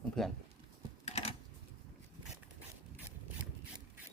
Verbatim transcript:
เพื่อน